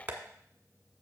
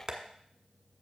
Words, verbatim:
(no speech)